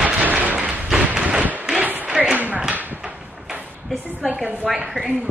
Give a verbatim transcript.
This curtain rug. This is like a white curtain